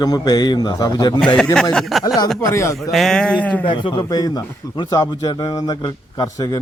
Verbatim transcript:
നമ്മൾ പേ ചെയ്യുന്ന സാബു ചേട്ടൻ ധൈര്യമായി അല്ല അത് പറയാം ടാക്സ് ഒക്കെ പേ ചെയ്യുന്ന നമ്മൾ സാബു ചേട്ടൻ എന്ന കർഷകൻ